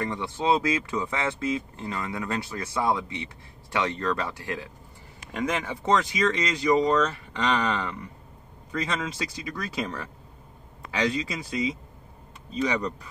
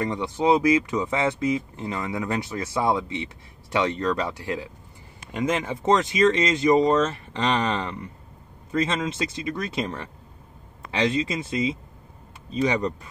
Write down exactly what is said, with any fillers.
with a slow beep to a fast beep, you know, and then eventually a solid beep to tell you you're about to hit it. And then, of course, here is your um, three hundred sixty degree camera. As you can see, you have a